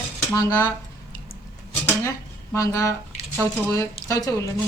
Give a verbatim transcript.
மாங்காய் பாருங்க, மாங்காய் சவுச்சவு சவுச்சவு இல்லை